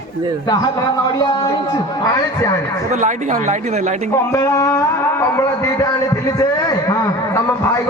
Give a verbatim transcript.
दहा ग्राम आଣିଛି ଆଣିଛି lighting lighting lighting କମ୍ବଳା କମ୍ବଳା ଦିଟା ଆଣିଥିଲି ଯେ ତମ ଭାଇ